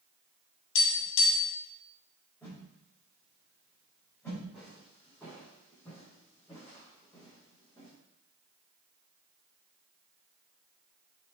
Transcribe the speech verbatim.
(no speech)